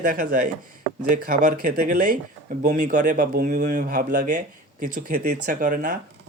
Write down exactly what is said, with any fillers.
দেখা যায় যে খাবার খেতে গেলেই বমি করে বা বমি বমি ভাব লাগে, কিছু খেতে ইচ্ছা করে না,